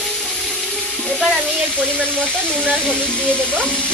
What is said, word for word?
এবার আমি এর পরিমাণ মতো নুন আর হলুদ দিয়ে দেবো।